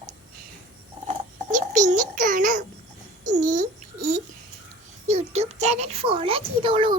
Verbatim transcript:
പിന്നെ കാണാം. ഇനി ഈ യൂട്യൂബ് ചാനൽ ഫോളോ ചെയ്തോളൂ.